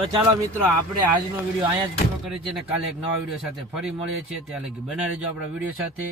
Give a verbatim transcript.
તો ચાલો મિત્રો, આપણે આજનો વિડીયો અહીંયા જ પૂરો કરીએ છીએ અને કાલે એક નવા વિડીયો સાથે ફરી મળીએ છીએ. ત્યાં લગી બના રહેજો આપણા વિડીયો સાથે.